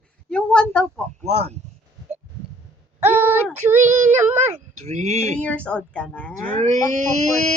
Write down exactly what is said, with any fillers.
Yung one daw po. One. Uh, three naman. Three. Three years old ka na. Three.